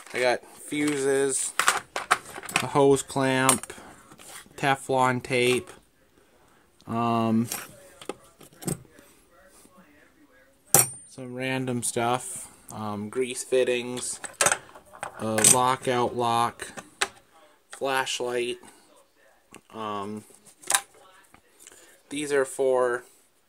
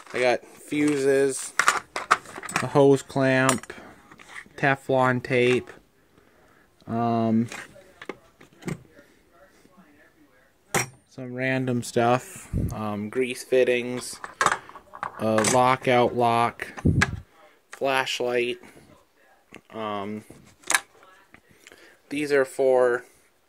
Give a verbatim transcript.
I got fuses, a hose clamp, Teflon tape, um, some random stuff, um, grease fittings, a lockout lock, flashlight. Um, these are for